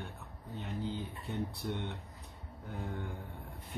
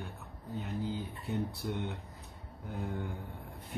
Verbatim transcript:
يعني كانت في